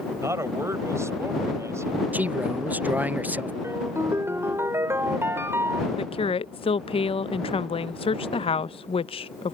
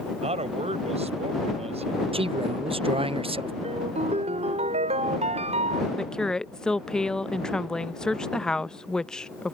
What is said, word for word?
Not a word was spoken. She rose, drawing herself. The curate, still pale and trembling, searched the house, which, of